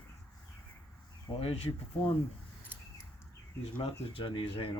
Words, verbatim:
Well, as you perform these methods on these animals,